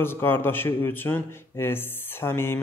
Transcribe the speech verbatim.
öz qardaşı üçün e, səmimi